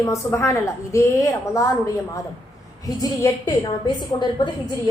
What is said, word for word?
சுபஹானல்லாஹ், இதே ரமலானுடைய மாதம் ஹிஜ்ரி எட்டு, நம்ம பேசிக்கொண்டிருப்பது ஹிஜ்ரி